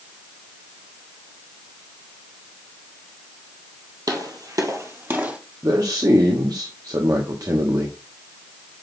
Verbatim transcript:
"There seems," said Michael timidly,